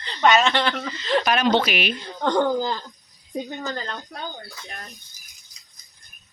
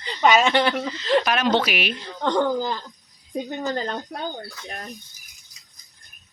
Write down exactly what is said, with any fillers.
Parang, parang bouquet? Oo nga. Sipin mo na lang flowers yan.